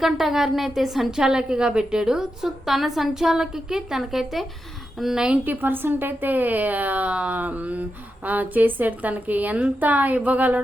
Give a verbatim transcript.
ఉత్కంఠ గారిని అయితే సంచాలకిగా పెట్టాడు. సో తన సంచాలకికి తనకైతే నైంటీ పర్సెంట్ అయితే చేసాడు. తనకి ఎంత ఇవ్వగలడు